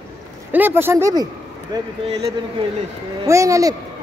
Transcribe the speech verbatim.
Lip, asan baby? Baby, kay eleven ko ilis. Where nga lip?